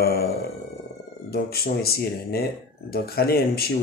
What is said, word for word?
دونك شنو يصير هنا؟ دونك خلينا نمشيو